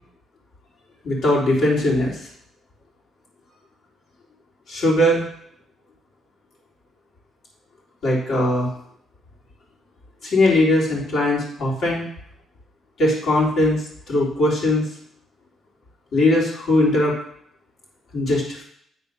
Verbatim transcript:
without defensiveness. Sugar, like uh, senior leaders and clients often test confidence through questions. Leaders who interrupt just